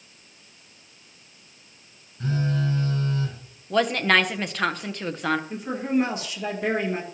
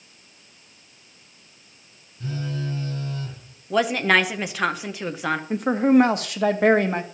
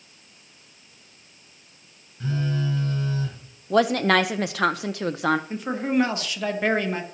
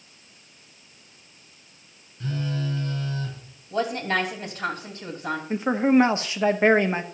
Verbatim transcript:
Wasn't it nice of Miss Thompson to exoner And for whom else should I bury my